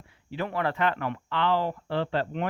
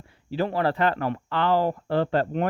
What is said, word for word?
You don't want to tighten them all up at once.